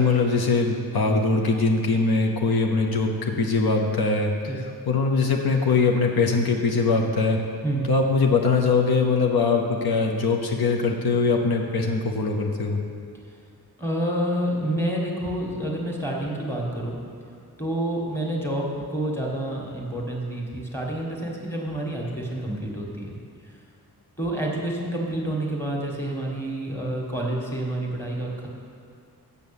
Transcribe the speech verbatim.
मतलब जैसे भाग दौड़ की ज़िंदगी में कोई अपने जॉब के पीछे भागता है और मतलब जैसे अपने कोई अपने पैशन के पीछे भागता है, तो आप मुझे बताना चाहोगे मतलब आप क्या जॉब से केयर करते हो या अपने पैशन को फॉलो करते हो? अ, मैं देखो, अगर मैं स्टार्टिंग की बात करूँ तो मैंने जॉब को ज़्यादा इम्पोर्टेंस दी थी। स्टार्टिंग इन द सेंस कि जब हमारी एजुकेशन कंप्लीट होती है, तो एजुकेशन कंप्लीट होने के बाद जैसे हमारी कॉलेज से हमारी पढ़ाई का